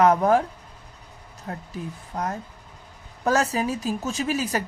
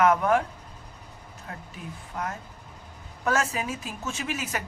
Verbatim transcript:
power thirty five plus anything, कुछ भी लिख सकते